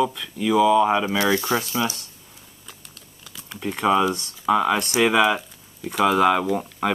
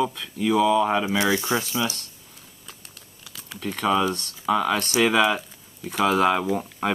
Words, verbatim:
Hope you all had a Merry Christmas, because I, I say that because I won't I